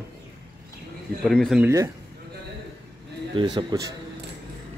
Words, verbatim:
ये परमिशन मिल जाए तो ये सब कुछ